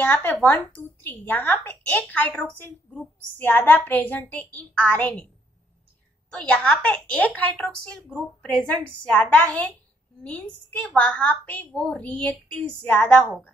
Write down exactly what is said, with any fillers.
यहाँ पे one two three, यहाँ पे एक हाइड्रोक्सिल ग्रुप ज्यादा प्रेजेंट है इन आरएनए। तो यहाँ पे एक हाइड्रोक्सिल ग्रुप प्रेजेंट ज्यादा है मीन्स के वहां पे वो रिएक्टिव ज्यादा होगा।